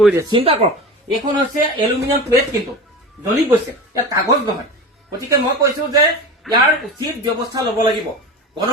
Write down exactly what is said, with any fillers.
চিন্তা কৰক, এইখন হৈছে এলুমিনিয়াম প্লেট, কিন্তু জ্বলি গৈছে, ইয়াত কাগজ নহয়। গতিকে মই কৈছো যে ইয়াৰ উচিত ব্যৱস্থা লব লাগিব।